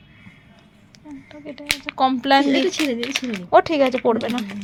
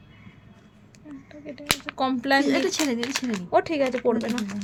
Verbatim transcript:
কেটে গেছে, কমপ্ল্যান ও ঠিক আছে, পড়বে না।